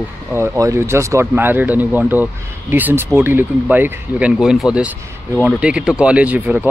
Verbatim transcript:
uh, or you just got married and you want a decent sporty looking bike, you can go in for this. If you want to take it to college, if you're a